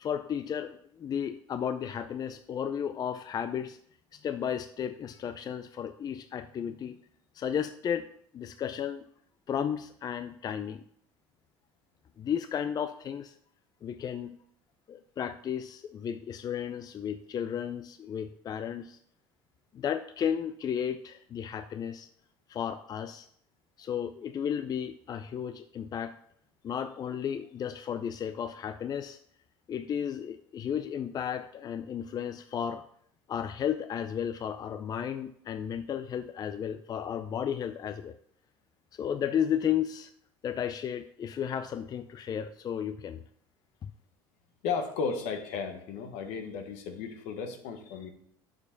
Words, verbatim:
For teacher, the about the happiness overview of habits, step by step instructions for each activity, suggested discussion, prompts and timing. These kind of things we can practice with students, with childrens, with parents, that can create the happiness for us. So it will be a huge impact, not only just for the sake of happiness, it is huge impact and influence for our health as well, for our mind and mental health as well, for our body health as well. So that is the things that I shared. If you have something to share, so you can. Yeah, of course I can. You know, again, that is a beautiful response from you.